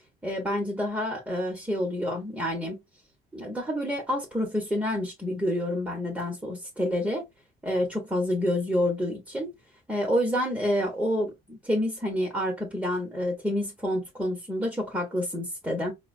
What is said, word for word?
Eee, bence daha, eee, şey oluyor, yani, daha böyle az profesyonelmiş gibi görüyorum ben nedense o siteleri. Eee, çok fazla göz yorduğu için. Eee, o yüzden, eee, o temiz, hani, arka plan, eee, temiz font konusunda çok haklısın sitede.